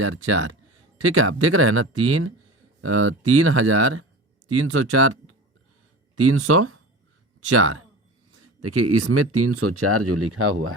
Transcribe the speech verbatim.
हजार चार। ठीक है, आप देख रहे हैं ना, तीन तीन हजार तीन सौ चार तीन सौ चार। देखिए इसमें तीन सौ चार जो लिखा हुआ है